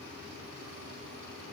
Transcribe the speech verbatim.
(no speech)